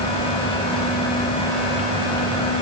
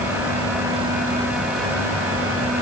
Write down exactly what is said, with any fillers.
(no speech)